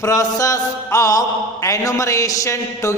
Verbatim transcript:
process of enumeration to